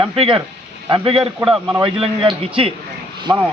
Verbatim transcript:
MP గారు MP గారికి కూడా మన వైద్యలింగం గారికి ఇచ్చి మనం